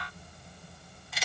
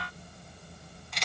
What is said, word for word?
(no speech)